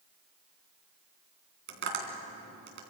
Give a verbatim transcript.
(no speech)